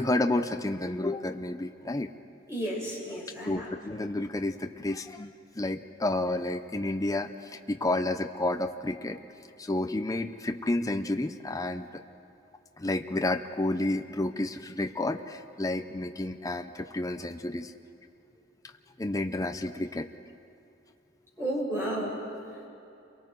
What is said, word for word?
Heard about Sachin Tendulkar, maybe, right? Yes, yes, I So have. Sachin Tendulkar is the greatest, like uh, like in India, he called as a god of cricket. So he made fifteen centuries, and like Virat Kohli broke his record, like making an fifty-one centuries in the international cricket. Oh, wow.